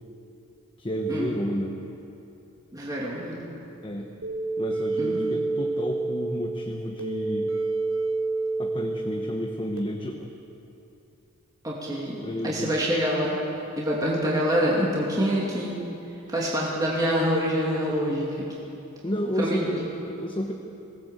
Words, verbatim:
que é Verona. Verona? É, mas a gente é total por motivo de... Aparentemente a minha família é de lá. Ok. É. Aí você vai chegar lá e vai perguntar a galera, então quem é que faz parte da minha árvore genealógica aqui? Não, família. Eu só... Eu só...